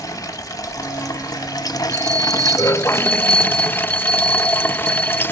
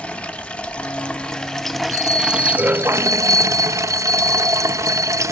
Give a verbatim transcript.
(no speech)